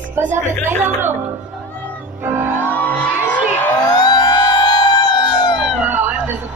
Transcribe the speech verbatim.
Masakit ka lang, no? Seriously? Wow, I'm disappointed.